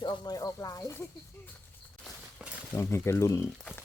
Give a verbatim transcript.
จะออกหน่อยออกหลายต้องให้แกลุ่น